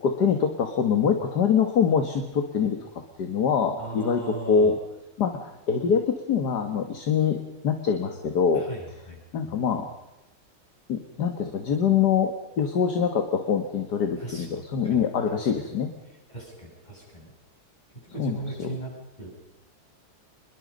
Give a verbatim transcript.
こう手に取った本のもう一個隣の本も一緒に取ってみるとかっていうのは意外とこう、まあエリア的にはあの一緒になっちゃいますけど、はいはい、なんかまあなんていうんですか、自分の予想しなかった本手に取れるっていうのはその意味あるらしいですね。確かに確かに。結局自分が気になる